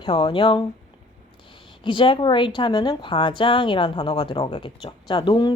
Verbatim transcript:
변형. exaggerate 하면은 과장이란 단어가 들어가겠죠. 자, 농